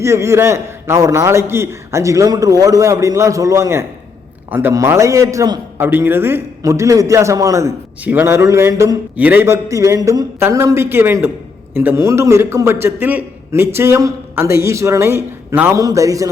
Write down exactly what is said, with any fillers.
பெரிய வீரன், நான் ஒரு நாளைக்கு அஞ்சு கிலோமீட்டர் ஓடுவேன் அப்படின்லாம் சொல்லுவாங்க. அந்த மலையேற்றம் அப்படிங்கிறது முற்றிலும் வித்தியாசமானது. சிவன் அருள் வேண்டும், இறைபக்தி வேண்டும், தன்னம்பிக்கை வேண்டும். இந்த மூன்றும் இருக்கும் பட்சத்தில் நிச்சயம் அந்த ஈஸ்வரனை நாமும் தரிசனம்